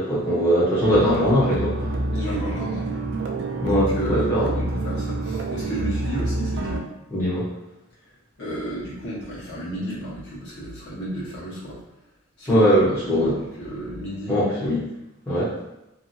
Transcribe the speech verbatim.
我这是我打工的这个。Non, tu veux faire. Est-ce que je me suis dit aussi, c'est que... Dis-moi. Euh, du coup, on pourrait faire le midi le barbecue, parce que ce serait bête de le faire le soir. Si ouais, le soir, ouais. Donc, euh, midi. Oh, c'est midi. Ouais.